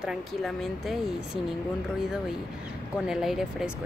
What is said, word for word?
tranquilamente y sin ningún ruido y con el aire fresco.